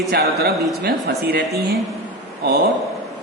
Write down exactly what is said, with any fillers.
चारों तरफ बीच में फंसी रहती हैं और